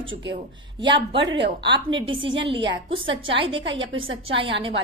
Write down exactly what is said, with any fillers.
चुके हो या बढ़ रहे हो, आपने डिसीजन लिया है, कुछ सच्चाई देखा या फिर सच्चाई आने वाली